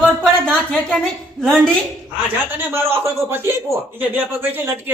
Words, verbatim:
ખબર પડે દાંત છે કે નહીં લંડી? આ જા તને મારો આખો પતિ આપ્યો, એ બે પગ છે લટકે